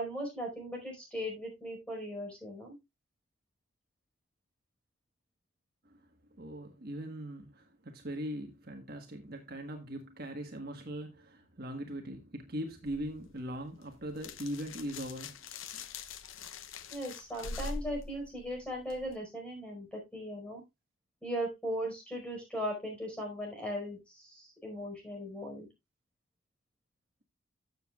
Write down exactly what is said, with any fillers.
almost nothing, but it stayed with me for years, you know. Oh, even that's very fantastic. That kind of gift carries emotional longevity. It keeps giving long after the event is over. Yes, sometimes I feel Secret Santa is a lesson in empathy, you know. You are forced to, to stop into someone else's emotional world.